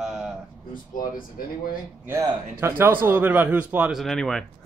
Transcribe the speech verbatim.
Uh, Whose plot is it anyway? Yeah. And, T tell us a little bit about Whose Plot Is It Anyway?